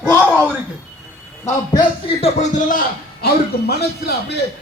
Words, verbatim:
கோபம் அவருக்கு. நான் பேசிக்கிட்ட பொழுதுலாம் அவருக்கு மனசுல அப்படியே